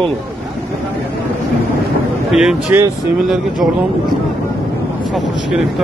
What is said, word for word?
Birinchi seminarga jordan uchun chaqirish kerak.